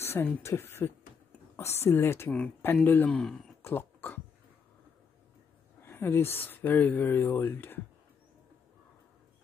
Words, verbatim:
scientific oscillating pendulum clock. It is very very old.